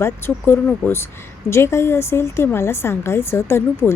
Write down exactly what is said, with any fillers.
अजिबात चूक करू नकोस. जे काही असेल ते मला सांगायचं तनू बोल.